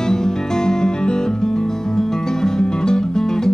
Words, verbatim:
(no speech)